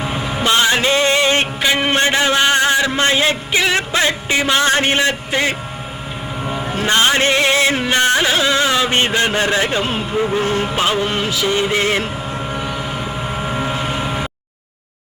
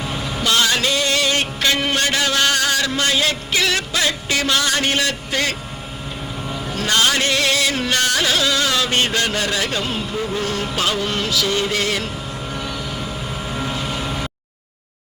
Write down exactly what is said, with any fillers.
மானே கண்மடவார் மயக்கில் பட்டி மாநிலத்து நானே நானாவித நரகம் புகும் பாவம் செய்தேன்.